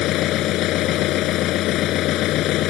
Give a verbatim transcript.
(no speech)